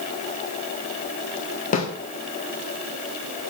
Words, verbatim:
(no speech)